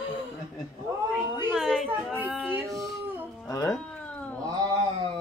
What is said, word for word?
Oh my gosh. Wow.